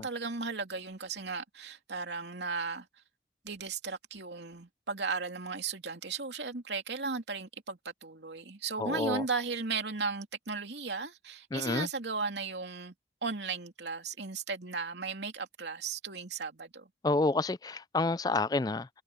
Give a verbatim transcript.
talagang mahalaga yun kasi nga parang nadi-distract yung pag-aaral ng mga estudyante. So, siyempre kailangan pa rin ipagpatuloy. So, ngayon Oo. dahil meron ng teknolohiya, Mm. isinasagawa na yung online class instead na may makeup class tuwing Sabado. Oo, kasi ang sa akin, ah